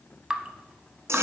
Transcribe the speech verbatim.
(no speech)